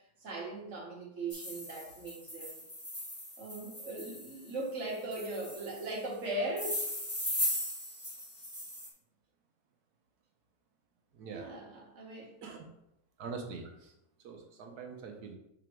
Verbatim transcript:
silent communication that makes them uh, look like a, you know, li- like a pair. Yeah, Yeah, I mean, honestly. So, so sometimes I feel